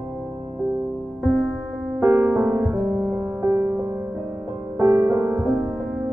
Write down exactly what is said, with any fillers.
(no speech)